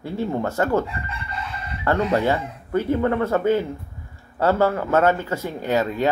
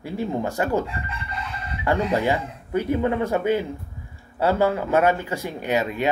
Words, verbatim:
hindi mo masagot. Ano ba yan? Pwede mo naman sabihin. Ah, marami kasing area.